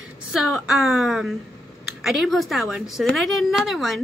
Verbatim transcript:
So, um, I didn't post that one. So then I did another one.